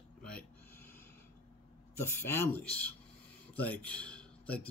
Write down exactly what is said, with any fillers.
right? The families, like, like